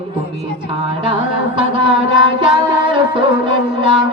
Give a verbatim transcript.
তুমি ছাড়া সাগা রাজা রাসূলুল্লাহ